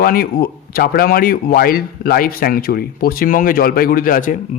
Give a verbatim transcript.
Chapramari wild life sanctuary পশ্চিমবঙ্গে জলপাইগুড়িতে আছে।